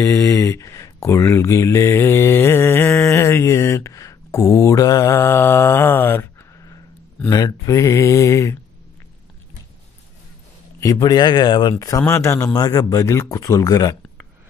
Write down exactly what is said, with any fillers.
கொள்கிலேன் கூடார் நட்பே. இப்படியாக அவன் சமாதானமாக பதில் சொல்கிறான்.